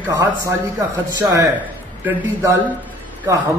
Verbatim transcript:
हादसाली का खदशा है। टिड्डी दल का हम